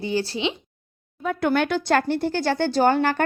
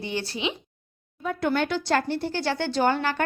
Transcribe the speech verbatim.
দিয়েছি। এবার টমেটোর চাটনি থেকে যাতে জল না কাটে